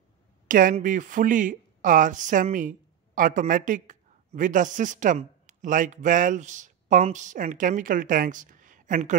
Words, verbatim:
can be fully or semi-automatic with a system like valves, pumps and chemical tanks and